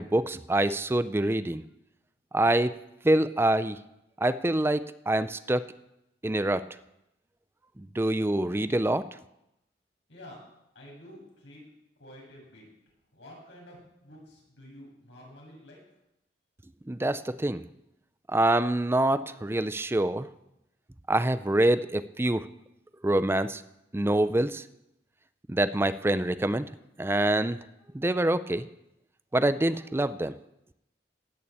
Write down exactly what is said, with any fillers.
books I should be reading. I feel I I feel like I am stuck in a rut. Do you read a lot? Yeah, I do read quite a bit. What kind of books do you normally like? That's the thing. I'm not really sure. I have read a few romance novels that my friend recommended and they were okay, but I didn't love them.